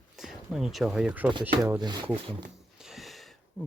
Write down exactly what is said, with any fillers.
Ну нічого, якщо то ще один купимо.